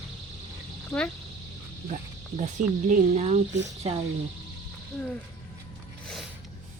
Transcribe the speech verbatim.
Ha? Ga gasidlin ng pitsal. Hmm.